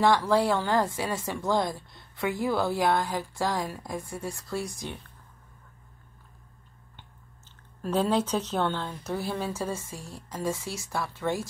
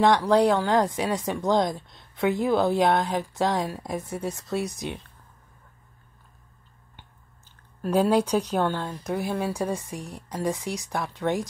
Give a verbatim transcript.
not lay on us innocent blood. For you, O Yah, have done as it displeased you. And then they took Yonah and threw him into the sea, and the sea stopped raging.